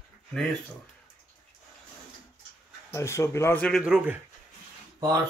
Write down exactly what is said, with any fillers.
Nisu. Ali su obilazili druge? Pa